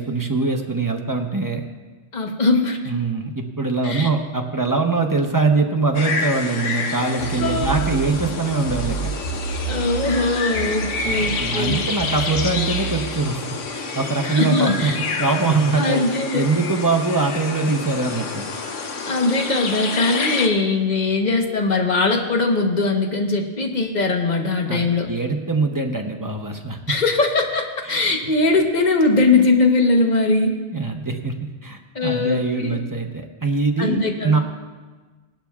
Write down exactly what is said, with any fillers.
వేసుకొని, షూ వేసుకొని ఎళ్తా ఉంటే అప్ అప్ హ్మ్. ఇప్పుడిలా ఉన్నావు. అప్పుడెలా ఉన్నావో తెలుసా అని జెప్పి మొదలెట్టేవాళ్ళండి. నేను కాలేజ్‌కెళ్ళేదాకా ఏడిపిస్తానే ఉండేవాడినిక. ఓహో! ఓకే. ఓకే. అందుకే నాకు ఆ ఫోటో అంటేనే కొంచెం ఒక రకంగా కోపం కోపం అనమాట. అయ్యో! ఎందుకు బాబు ఆ టైంలో తీశారు అన్నట్టు. అదే కదా! కానీ ఇంగేం జేస్తాం మరి వాళ్ళకి కూడా ముద్దు అందుకని చెప్పి తీశారనమాట ఆ ఆ! టైంలో. ఏడిత్తే ముద్దేంటండి బాబు అసల. ఏడిస్తేనే ముద్దండి చిన్న పిల్లలు మరి. అదే. అదే ఓకే. అయ్యుండొచ్చయితే. ఇది అంతే కదా! నా